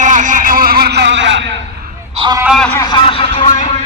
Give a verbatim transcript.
एकशे दिवसभर चालू द्या.